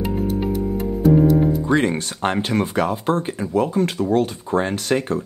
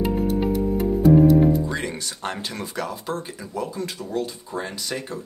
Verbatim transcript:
Greetings, I'm Tim of Govberg, and welcome to the world of Grand Seiko